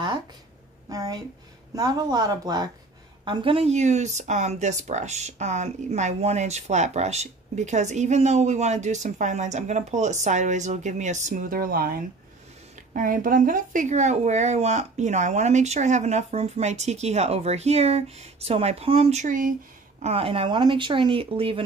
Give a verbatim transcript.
black. All right, not a lot of black. I'm going to use um, this brush, um, my one inch flat brush, because even though we want to do some fine lines, I'm going to pull it sideways. It'll give me a smoother line. All right, but I'm going to figure out where I want, you know, I want to make sure I have enough room for my tiki hut over here. So my palm tree, uh, and I want to make sure I need, leave enough